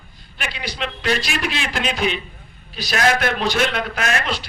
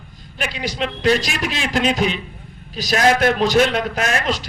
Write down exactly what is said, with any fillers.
लेकिन इसमें पेचीदगी इतनी थी कि शायद मुझे लगता है उस